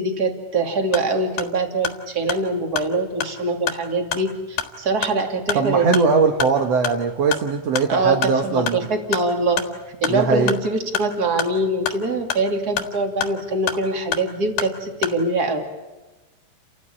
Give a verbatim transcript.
دي كانت حلوة أوي، كانت بقى تقعد شايلة لنا الموبايلات والشنط والحاجات دي، بصراحة لأ كانت طب رحلة ما حلو لذيذة. قوي الحوار ده، يعني كويس ان انتوا لقيتوا اه حد كانت في اصلا. مصلحتنا والله، اللي دي هو كنا حقيقة. بنسيب الشنط مع مين وكده، فهي اللي كانت بتقعد بقى ماسكالنا كل الحاجات دي، وكانت ست جميلة أوي.